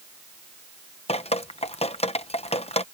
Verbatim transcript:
(no speech)